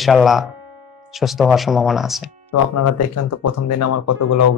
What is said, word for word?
ইনশাআল্লাহ সুস্থ হওয়ার সম্ভাবনা আছে। তো আপনারা দেখলেন তো প্রথম দিন আমার কতগুলো